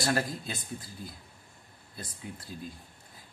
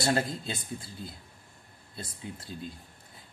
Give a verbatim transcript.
কি S P three D S P three D